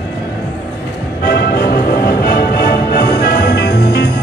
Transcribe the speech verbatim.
(no speech)